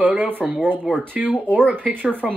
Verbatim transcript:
photo from World War Two or a picture from